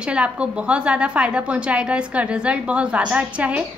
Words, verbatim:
आपको बहुत ज़्यादा फ़ायदा पहुंचाएगा। इसका रिजल्ट बहुत ज़्यादा अच्छा है।